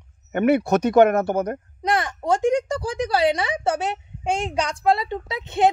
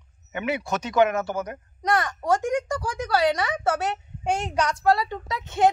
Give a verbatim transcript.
এমনি ক্ষতি করে না তোমাদের? না, অতিরিক্ত ক্ষতি করে না, তবে এই গাছপালা টুকটাক খেয়ে